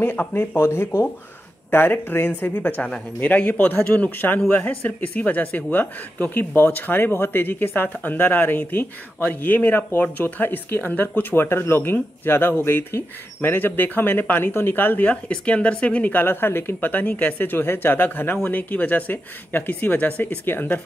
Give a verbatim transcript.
हमें अपने पौधे को डायरेक्ट रेन से भी बचाना है। मेरा ये पौधा जो नुकसान हुआ है सिर्फ इसी वजह से हुआ क्योंकि बौछारें बहुत तेजी के साथ अंदर आ रही थी और ये मेरा पॉट जो था इसके अंदर कुछ वाटर लॉगिंग ज़्यादा हो गई थी। मैंने जब देखा मैंने पानी तो निकाल दिया, इसके अंदर से भी निकाला था, लेकिन पता नहीं कैसे जो है ज़्यादा घना होने की वजह से या किसी वजह से इसके अंदर